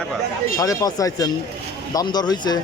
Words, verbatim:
সাড়ে পাঁচ চাইছেন, দাম দর হয়েছে।